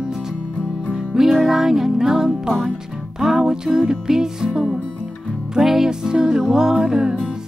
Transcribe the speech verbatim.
Realign and on point, power to the peaceful, prayers to the waters.